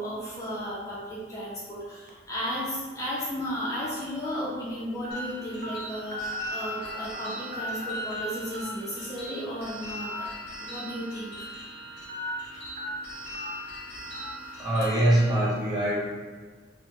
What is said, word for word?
of uh, public transport. As as ma, as your opinion, what do you think, like uh, uh, uh, public transport policies is necessary or not? What do you think? Uh, yes, Madhvi,